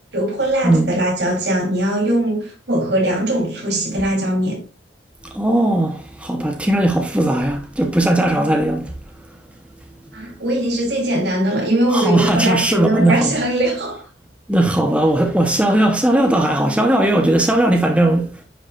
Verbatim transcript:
油泼辣子的辣椒酱，你要用混合两种粗细的辣椒面。哦，好吧，听上去好复杂呀，就不像家常菜的样子。我已经是最简单的了，因为我好吧，这是了，那好。香料。那好吧，我我香料香料倒还好，香料因为我觉得香料你反正